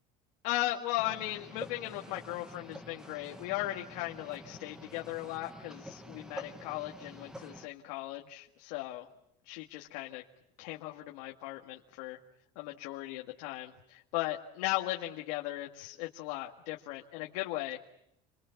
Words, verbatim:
Uh, well, I mean, moving in with my girlfriend has been great. We already kind of like stayed together a lot because we met in college and went to the same college. So she just kind of came over to my apartment for a majority of the time. But now living together, it's it's a lot different in a good way.